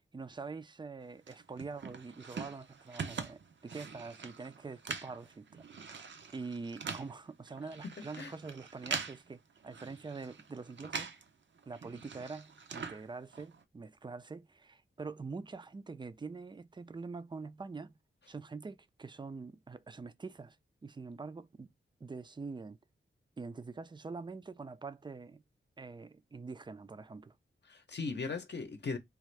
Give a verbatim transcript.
y nos habéis eh, expoliado y, y robado nuestras eh, riquezas y tenéis que disculparos y tal. Y como, o sea, una de las grandes cosas de los hispanidades es que, a diferencia de, de los ingleses, la política era integrarse, mezclarse, pero mucha gente que tiene este problema con España son gente que son, son mestizas y sin embargo deciden identificarse solamente con la parte eh, indígena, por ejemplo. Sí, vieras que, que